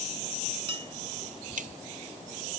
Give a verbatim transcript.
(no speech)